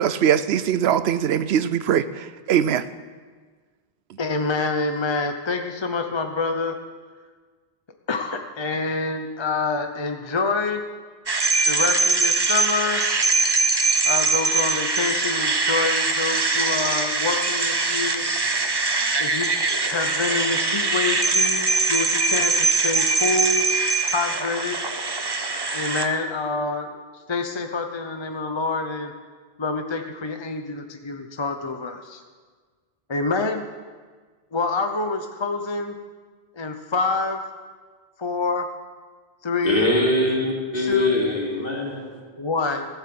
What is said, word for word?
Thus we ask these things and all things in the name of Jesus we pray. Amen. Amen, amen. Thank you so much, my brother. And uh, enjoy the rest of your summer. Uh, those who are on vacation, enjoy. Those who are working with you, if you have been in the heat wave, please do what you can to stay cool, hydrated. Amen. Uh, stay safe out there in the name of the Lord. And Lord, we thank you for your angels to give you charge over us. Amen. Well, our room is closing in five, four, three, two, one.